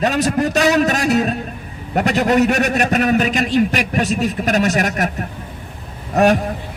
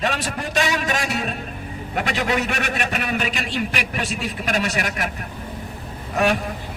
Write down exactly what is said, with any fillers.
Dalam sepuluh tahun terakhir, Bapak Joko Widodo tidak pernah memberikan impact positif kepada masyarakat. Uh,